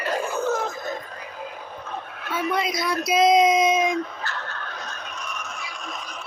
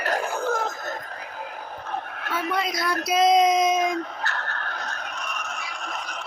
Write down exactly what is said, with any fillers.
มันไม่ทำจริง